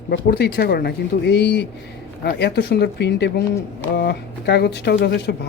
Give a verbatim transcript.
বা পড়তে ইচ্ছা করে না, কিন্তু এই এত সুন্দর প্রিন্ট এবং কাগজটাও যথেষ্ট